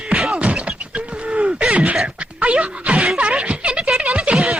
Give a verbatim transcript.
അയ്യോ സാറേ, എന്റെ ചേട്ടൻ ഒന്നും ചെയ്യരുത്.